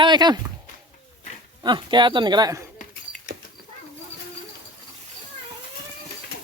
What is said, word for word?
ไปครับอ่ะแกต้นนี้ก็ได้